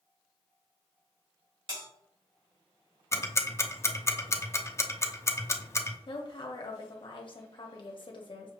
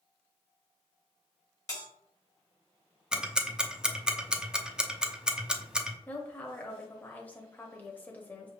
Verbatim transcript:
No power over the lives and property of citizens